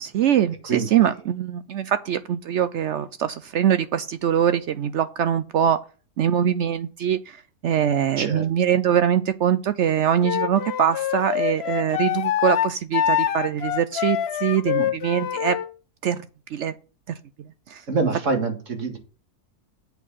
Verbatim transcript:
Sì, E sì, quindi sì, ma, mhmm, io infatti appunto io che ho sto soffrendo di questi dolori che mi bloccano un po' nei movimenti, ehm, mi mi Certo. rendo veramente conto che ogni giorno che passa, e, ehm, riduco la possibilità di fare degli esercizi, dei movimenti, è terribile, terribile. E beh, ma Infatti fai ma ti ti